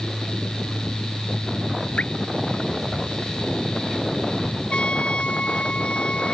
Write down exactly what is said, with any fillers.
(no speech)